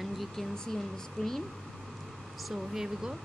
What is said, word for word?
and you can see on the screen. So here we go.